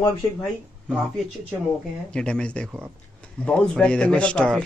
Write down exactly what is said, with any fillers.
अभिषेक भाई काफी अच्छे अच्छे मौके हैं। ये डैमेज देखो आप, बाउंस बैक करने का